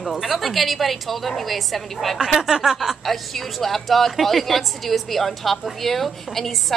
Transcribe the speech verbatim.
I don't think anybody told him he weighs seventy-five pounds. He's a huge lap dog. All he wants to do is be on top of you, and he's